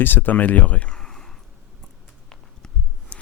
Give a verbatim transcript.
s'est amélioré.